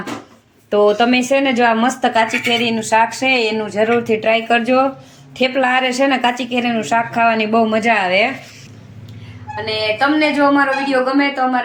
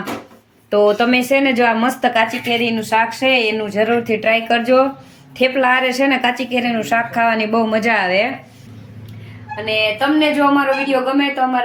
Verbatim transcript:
તો તમે છે ને જો આ મસ્ત કાચી કેરીનું શાક છે એનું જરૂરથી ટ્રાય કરજો. થેપલા હારે છે ને કાચી કેરીનું શાક ખાવાની બહુ મજા આવે. અને તમને જો અમારો વિડીયો ગમે તો અમારા